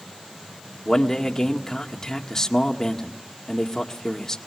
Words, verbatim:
One day a gamecock attacked a small bantam, and they fought furiously.